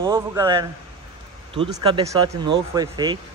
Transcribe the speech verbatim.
Novo, galera. Tudo os cabeçotes novos foi feito.